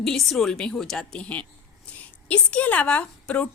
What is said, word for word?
Glycerol में हो जाते हैं। इसके अलावा प्रोटीन